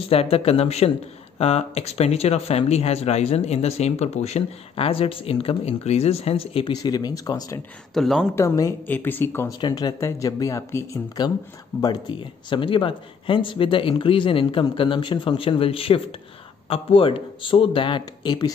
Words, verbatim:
that the consumption uh, expenditure of family has risen in the same proportion as its income increases, hence A P C remains constant. तो long term में A P C constant रहता है जब भी आपकी income बढ़ती है, समझिए बात. Hence with the increase in income, consumption function will shift upward so that A P C